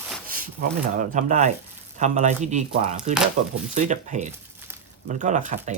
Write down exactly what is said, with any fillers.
เขาไม่สามารถทำได้ทำอะไรที่ดีกว่าคือถ้าเกิดผมซื้อจากเพจมันก็ราคาเต็ม